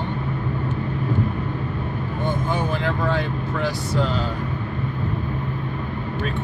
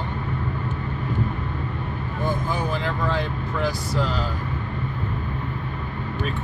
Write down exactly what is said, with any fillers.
Well, oh, whenever I press uh, record.